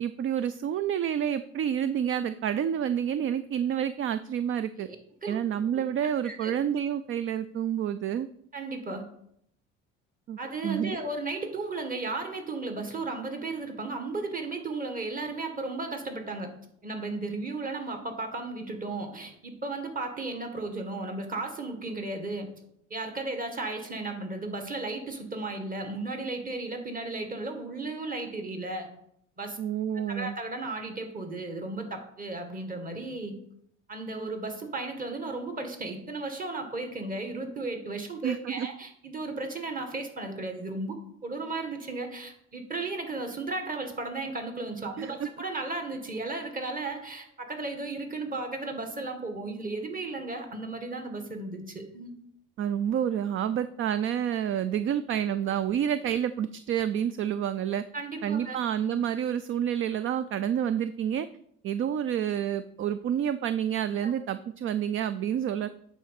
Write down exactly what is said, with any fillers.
இப்படி ஒரு சூழ்நிலையில எப்படி இருந்தீங்க? அத கடந்து வந்தீங்கன்னு எனக்கு இன்ன வரைக்கும் ஆச்சரியமா இருக்கு. ஏன்னா நம்மள விட ஒரு குழந்தையும் கையில இருக்கும்போது. கண்டிப்பா. அது வந்து ம். ஒரு நைட்டு தூங்கலங்க. யாருமே தூங்கல. பஸ்ல ஒரு ஐம்பது பேர் இருந்திருப்பாங்க. ஐம்பது பேருமே தூங்கலங்க. எல்லாருமே அப்ப ரொம்ப கஷ்டப்பட்டாங்க. நம்ம இந்த ரிவ்யூலாம் நம்ம அப்ப பார்க்காம விட்டுட்டோம். இப்ப வந்து பார்த்து என்ன பிரயோஜனம்? நம்மளுக்கு காசு முக்கியம் கிடையாது. யாருக்காவது ஏதாச்சும் ஆயிடுச்சுனா என்ன பண்றது? பஸ்ல லைட் சுத்தமா இல்ல. முன்னாடி லைட்டும் எரியல, பின்னாடி லைட்டும் இல்ல. உள்ளயும் லைட் எரியல. பஸ் தகடா ஓ! தகடான்னு ஆடிட்டே போது. இது ரொம்ப தப்பு அப்டின்ற மாரி, அந்த ஒரு பஸ் பயணத்துல வந்து நான் ரொம்ப படிச்சுட்டேன். இத்தன வருஷம் நான் போயிருக்கேங்க. இருபத்தி எட்டு வருஷம் போயிருக்கேன். இது ஒரு பிரச்சனைய நான் ஃபேஸ் பண்ணது கிடையாது. இது ரொம்ப கொடூரமா இருந்துச்சுங்க. லிட்டரலி எனக்கு சுந்தரா டிராவல்ஸ் படம் தான் என் கண்ணுக்குள்ள வந்துச்சு. அந்த பஸ் கூட நல்லா இருந்துச்சு. இடம் இருக்கனால பக்கத்துல ஏதோ இருக்குன்னு பக்கத்துல பஸ் எல்லாம் போகும். இதுல எதுவுமே இல்லங்க. அந்த மாரி தான் அந்த பஸ் இருந்துச்சு. அது ரொம்ப ஒரு ஆபத்தான திகில் பயணம் தான். உயிர கையில புடிச்சுட்டு அப்படின்னு சொல்லுவாங்கல்ல. கண்டிப்பாங்க. கண்டிப்பா அந்த மாரி ஒரு சூழ்நிலையில தான் கடந்து வந்திருக்கீங்க. ஏதோ ஒரு ஒரு புண்ணியம் பண்ணீங்க. அதுலேருந்து தப்பிச்சு வந்தீங்க அப்படின்னு சொல்ல